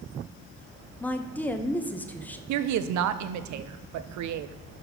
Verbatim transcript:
My dear Missus Touche. Here he is not imitator, but creator.